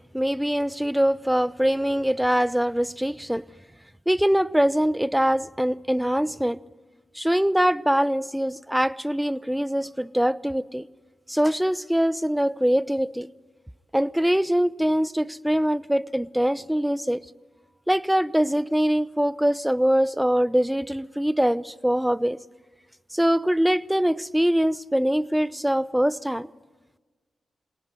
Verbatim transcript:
Maybe instead of uh, framing it as a restriction, we can uh, present it as an enhancement, showing that balance use actually increases productivity, social skills, and uh, creativity. Encouraging teens to experiment with intentional usage, like uh, designating focus hours or digital free times for hobbies, so could let them experience benefits uh, firsthand.